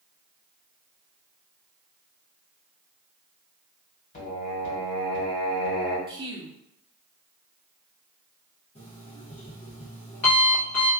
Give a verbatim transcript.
Q.